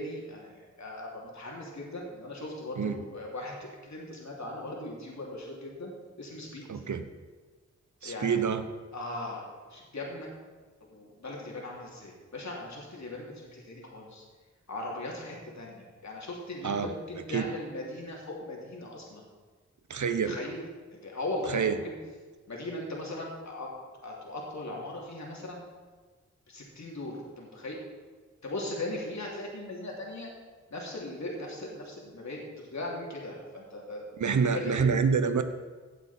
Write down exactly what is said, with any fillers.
إيه يعني آآ أبقى متحمس جدًا إن أنا شُفت برضه إمم. واحد أكيد أنت سمعت عنه برضه يوتيوبر مشهور جدًا اسمه speed. أوكي. speed يعني آه. آه، ش يا ابنك وبلد اليابان عاملة إزاي، باشا أنا شُفت اليابان من شكل تاني خالص، عربيات في حتّة تانية، يعني شُفت إن أنت آه، ممكن أكيد. تعمل مدينة فوق مدينة أصلًا. تخيّل. متخيّل؟ أنت آه والله يعني تخيّل. ممكن مدينة أنت مثلًا أ أط أطول عمارة فيها مثلًا ستين دور، أنت متخيّل؟ تبُص تاني فوقيها هتلاقي في مدينة تانية نفس ال نفس ال نفس المباني، أنت بتتكلم عن كده، فأنت ده ما إحنا ما إحنا عندنا م